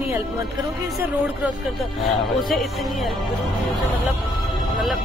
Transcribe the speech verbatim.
help मत करो कि इसे रोड क्रॉस करता, उसे इतनी हेल्प करो कि उसे मतलब मतलब